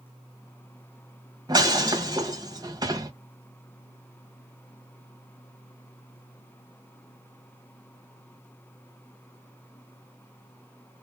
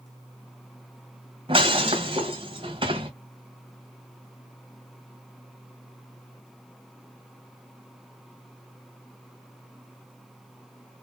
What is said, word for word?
(no speech)